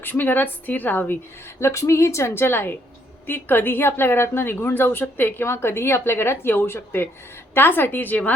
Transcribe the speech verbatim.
लक्ष्मी घरात स्थिर राहावी. लक्ष्मी ही चंचल आहे, ती कधीही आपल्या घरातनं निघून जाऊ शकते किंवा कधीही आपल्या घरात येऊ शकते. त्यासाठी जेव्हा